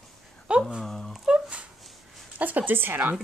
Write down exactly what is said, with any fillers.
Oh. oh. Let's put this hat on.